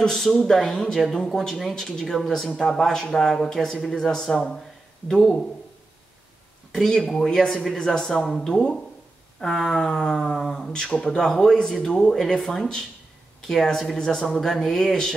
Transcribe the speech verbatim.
do sul da Índia, de um continente que, digamos assim, está abaixo da água, que é a civilização do trigo e a civilização do, ah, desculpa, do arroz e do elefante, que é a civilização do Ganesha,